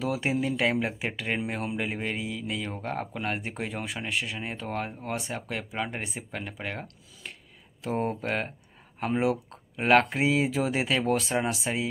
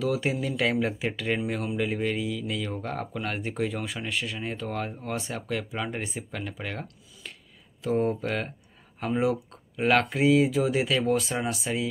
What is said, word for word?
दो तीन दिन टाइम लगते हैं ट्रेन में, होम डिलीवरी नहीं होगा। आपको नज़दीक कोई जंक्शन स्टेशन है तो वहाँ वहाँ से आपको ये प्लांट रिसीव करना पड़ेगा। तो हम लोग लकड़ी जो देते हैं बहुत सारा नर्सरी